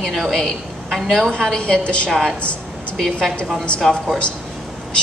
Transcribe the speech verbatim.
in oh eight. I know how to hit the shots to be effective on this golf course.